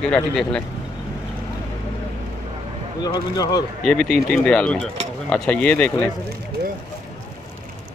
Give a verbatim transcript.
राठी देख लें, ये भी तीन तीन रियाल में। अच्छा ये देख लें,